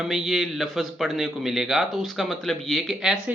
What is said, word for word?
हमें ये लफ्ज़ पढ़ने को मिलेगा तो उसका मतलब ये कि ऐसे